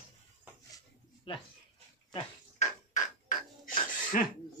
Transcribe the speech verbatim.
ल